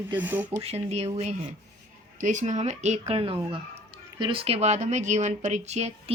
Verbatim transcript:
दो क्वेश्चन दिए हुए हैं तो इसमें हमें एक करना होगा। फिर उसके बाद हमें जीवन परिचय